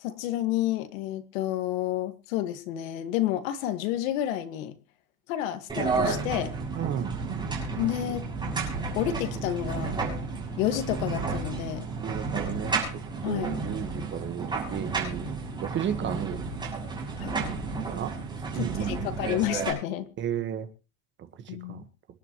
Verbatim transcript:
そちらに、えっと、そうですね。でも朝じゅうじぐらいにからスタートして、うん。で、降りてきたのがよじとかだったので、なるほどね。そっか、はい。にじからよじでに、ろくじかんはい。かな？ きっちりかかりましたね。ええー、6時間。